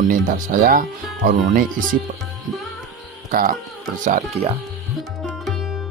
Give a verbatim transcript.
ने दर्शाया और उन्होंने इसी का प्रचार किया।